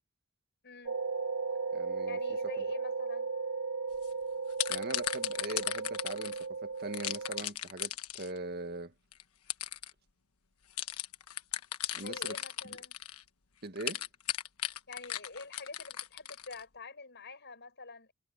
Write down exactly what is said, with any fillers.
امم يعني في يعني زي ثقافات. ايه مثلا؟ يعني انا بحب ايه بحب اتعلم ثقافات تانية مثلا في حاجات آه، الناس زي اللي ايه مثلا؟ بت ايه. يعني ايه الحاجات اللي بتحب تع- تتعامل معاها مثلا؟